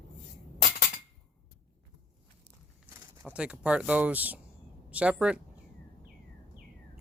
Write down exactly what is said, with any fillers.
I'll take apart those separate.